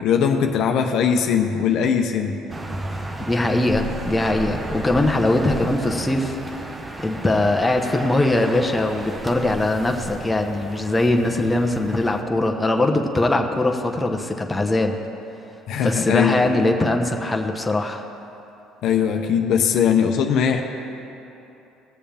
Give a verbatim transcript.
الرياضة ممكن تلعبها في أي سن ولأي سن. دي حقيقة دي حقيقة وكمان حلاوتها كمان في الصيف، انت قاعد في المية يا باشا وبتطري على نفسك، يعني مش زي الناس اللي هي مثلا بتلعب كورة. انا برضو كنت بلعب كورة في فترة بس كانت عذاب، فالسباحة أيوه يعني لقيتها انسب حل بصراحة. أيوه أكيد، بس يعني قصاد ما هي